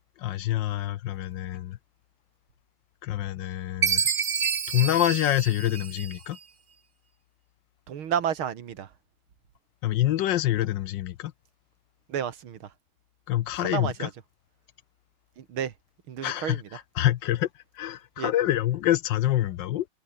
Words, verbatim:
아시아 그러면은 그러면은 동남아시아에서 유래된 음식입니까? 동남아시아 아닙니다. 그럼 인도에서 유래된 음식입니까? 네, 맞습니다. 그럼 카레입니까? 서남아시아죠. 이- 네, 인도네시아 카레입니다. 아 그래? 예. 카레를 영국에서 자주 먹는다고?